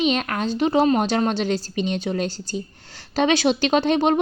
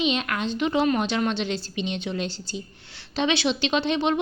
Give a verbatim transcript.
নিয়ে আজ দুটো মজার মজার রেসিপি নিয়ে চলে এসেছি। তবে সত্যি কথাই বলবো